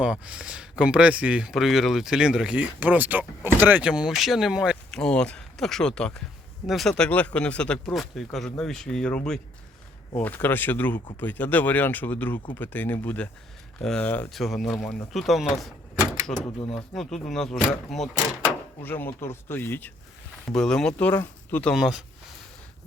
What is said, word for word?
Компресії перевірили в циліндрах і просто в третьому взагалі немає. От. Так що так. Не все так легко, не все так просто. І кажуть, навіщо її робити? От, краще другу купити. А де варіант, що ви другу купите і не буде е, цього нормально? Тут у нас, що тут у нас? Ну тут у нас вже мотор, вже мотор стоїть. Били мотора. Тут у нас